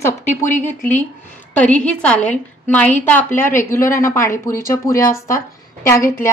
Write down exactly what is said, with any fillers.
चपटी पुरी घेतली तरीही चालेल, नाही तर आपल्या रेग्युलर आहे ना पाणीपुरीच्या पुऱ्या असतात त्या घेतल्या